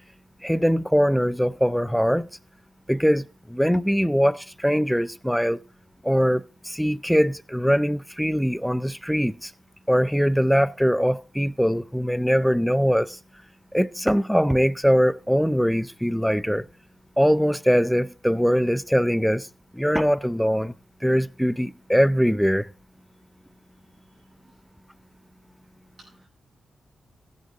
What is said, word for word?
hidden corners of our hearts, because when we watch strangers smile, or see kids running freely on the streets, or hear the laughter of people who may never know us, it somehow makes our own worries feel lighter, almost as if the world is telling us, "You're not alone, there's beauty everywhere."